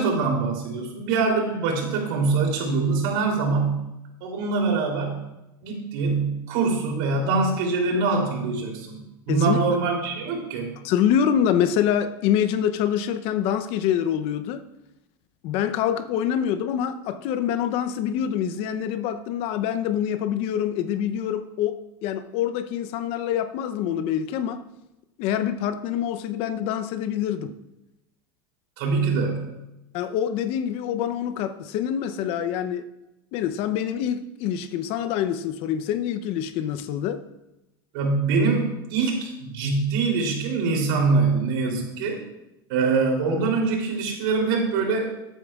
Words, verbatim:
Netodan bahsediyorsun. Bir yerde bir bachata konusu açıldığında sen her zaman onunla beraber gittiğin kursu veya dans gecelerini hatırlayacaksın. Bundan normal bir şey yok ki. Hatırlıyorum da mesela Imagine'da çalışırken dans geceleri oluyordu. Ben kalkıp oynamıyordum ama atıyorum ben o dansı biliyordum. İzleyenlere baktığımda ben de bunu yapabiliyorum, edebiliyorum. O yani oradaki insanlarla yapmazdım onu belki ama eğer bir partnerim olsaydı ben de dans edebilirdim. Tabii ki de. Yani o dediğin gibi o bana onu kattı. Senin mesela yani benim sen benim ilk ilişkim, sana da aynısını sorayım. Senin ilk ilişkin nasıldı? Ya benim ilk ciddi ilişkim Nisan'laydı ne yazık ki. Ee, ondan önceki ilişkilerim hep böyle